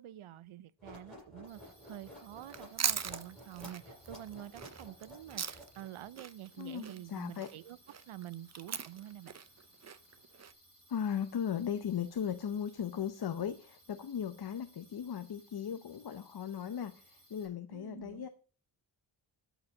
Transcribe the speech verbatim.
Bây giờ thì thiệt ra nó cũng, ơ, hơi khó trong cái môi trường văn phòng nè, tụi mình ngồi trong cái phòng kính mà, ờ, lỡ nghe nhạc như vậy Ừm, thì ra mình vậy. chỉ có cách là mình chủ động thôi nè bạn. À, tôi ở đây thì nói chung là trong môi trường công sở ấy, nó cũng nhiều cái là cái dĩ hòa vi ký và cũng, gọi là, khó nói mà, nên là mình thấy ở Ừm, đây đúng. á